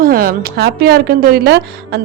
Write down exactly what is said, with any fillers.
ஹாப்பியாக இருக்குன்னு தெரியல. அந்த